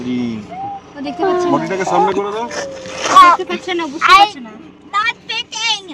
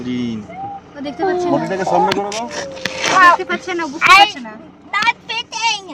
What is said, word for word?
দেখতে পাচ্ছেন না, দেখতে পাচ্ছেন না, বুঝতে পারছেন না।